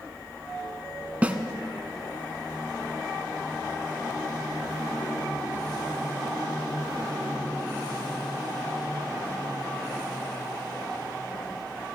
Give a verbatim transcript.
(no speech)